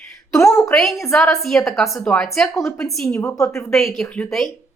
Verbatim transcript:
Тому в Україні зараз є така ситуація, коли пенсійні виплати в деяких людей